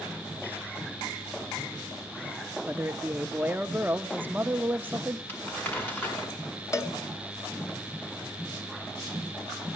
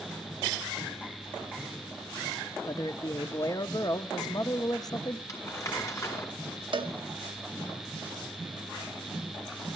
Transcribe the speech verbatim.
Whether it be a boy or a girl, his mother will have suffered